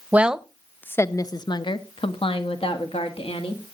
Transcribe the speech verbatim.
"Well," said Missus Munger, complying without regard to Annie.